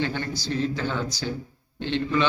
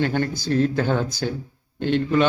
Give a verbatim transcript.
এখানে কিছু ইট দেখা যাচ্ছে, এই ইটগুলা